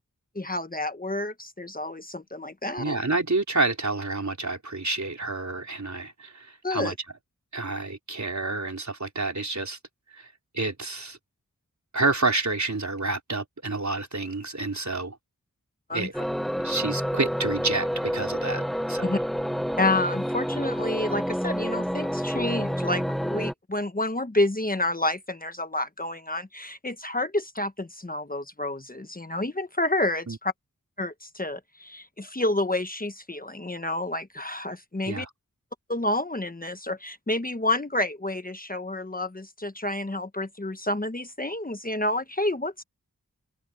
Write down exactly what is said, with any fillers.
see how that works. There's always something like that. Yeah, and I do try to tell her how much I appreciate her and I how Good. much I I care and stuff like that. It's just it's her frustrations are wrapped up in a lot of things, and so it she's quick to reject because of that, Mhm. so Yeah, unfortunately, like I said, you know, things change. Like we when when we're busy in our life and there's a lot going on, it's hard to stop and smell those roses, you know, even for her, it's mm, probably hurts to feel the way she's feeling, you know, like if maybe yeah, alone in this, or maybe one great way to show her love is to try and help her through some of these things, you know, like, hey, what's